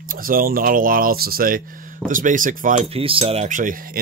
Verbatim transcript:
So not a lot else to say. This basic five-piece set actually